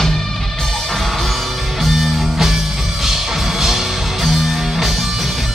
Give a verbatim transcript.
(no speech)